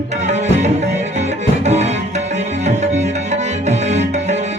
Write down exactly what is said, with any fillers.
(no speech)